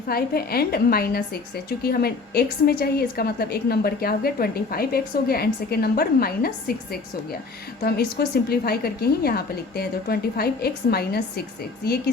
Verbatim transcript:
Five है and minus x है, चूँकि हमें एक्स में चाहिए, इसका मतलब एक नंबर क्या हो गया ट्वेंटी फाइव एक्स हो गया and second number minus six x हो गया। तो हम इसको सिंप्लीफाई करके ही यहाँ पर लिखते हैं, तो twenty five x minus six x, ये